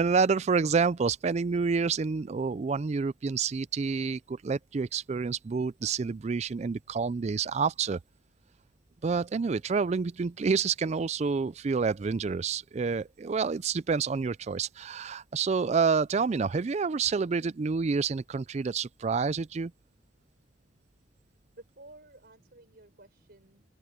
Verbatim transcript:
Another, for example, spending New Year's in uh, one European city could let you experience both the celebration and the calm days after. But anyway, traveling between places can also feel adventurous. Uh, well, it depends on your choice. So uh, tell me now, have you ever celebrated New Year's in a country that surprised you? Before answering your question,